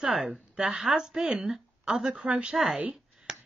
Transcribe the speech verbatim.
So there has been other crochet